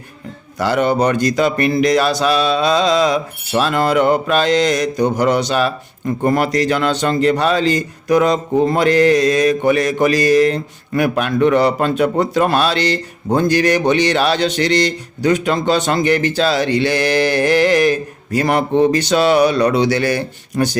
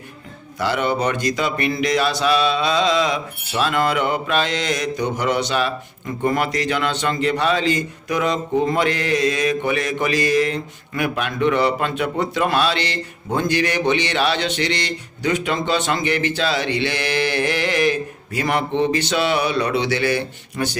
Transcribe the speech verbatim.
তার বর্জিত পিণ্ডে আশা শ্বানর প্রায়ে তো ভরসা কুমতি জনসঙ্গে ভালি তোর কুমরে কলে কলিয়ে পাণ্ডুর পঞ্চপুত্র মারি ভুঞ্জিবে বলি রাজশ্রী দুষ্টঙ্ক সঙ্গে বিচারিলে ভীমকু বিষ লড়ু দেলে।